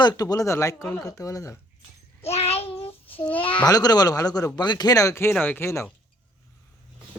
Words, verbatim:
একটু বলে দাও, লাইক কমেন্ট করতে বলে দাও। ভালো করে বলো, ভালো করে। আগে খেয়ে নাও, খেয়ে নাও, খেয়ে নাও।